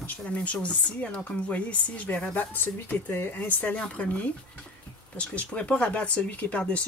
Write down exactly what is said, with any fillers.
Je fais la même chose ici. Alors, comme vous voyez ici, je vais rabattre celui qui était installé en premier. Parce que je ne pourrais pas rabattre celui qui est par-dessus.